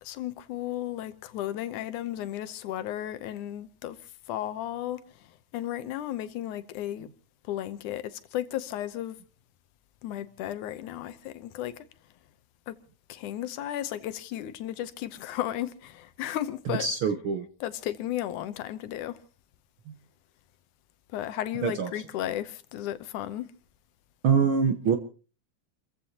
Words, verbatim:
some cool like clothing items. I made a sweater in the fall, and right now I'm making like a blanket. It's like the size of my bed right now, I think, like a king size. Like it's huge and it just keeps growing. But that's so cool. That's taken me a long time to do. But how do you that's like awesome. Greek life? Is it fun? Um well